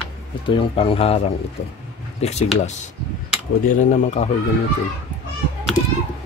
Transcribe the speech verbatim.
Ito yung pangharang ito. Plexiglass. Pwede rin naman kahoy gamitin.